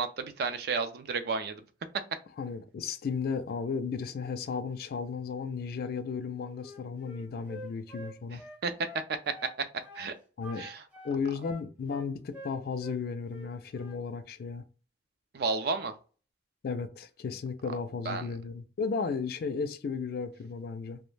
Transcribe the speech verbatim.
Hatta bir tane şey yazdım, direkt ban yedim. Hani Steam'de abi birisinin hesabını çaldığın zaman Nijerya'da ölüm mangası tarafından idam ediliyor iki gün sonra. Hani o yüzden ben bir tık daha fazla güveniyorum ya firma olarak şeye. Valve'a mı? Evet, kesinlikle daha fazla Ben güveniyorum. Ve daha şey eski ve güzel bir firma bence.